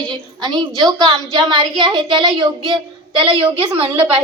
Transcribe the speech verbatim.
आणि जो काम ज्या मार्गी आहे त्याला योग्य त्याला योग्यच म्हणलं पाहिजे।